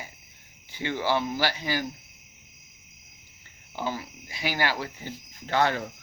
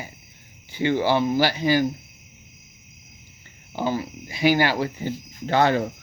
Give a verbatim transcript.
to um let him um hang out with his daughter.